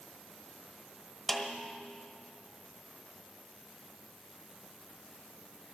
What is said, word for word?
(no speech)